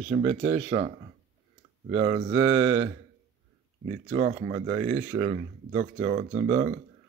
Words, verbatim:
שישים ותשע, ועל זה ניתוח מדעי של דוקטור רוטנברג,